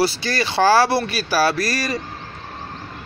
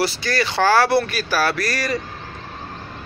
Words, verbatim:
उसके ख्वाबों की ताबीर